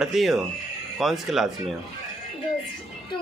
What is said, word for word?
आती हो? कौन सी क्लास में हो?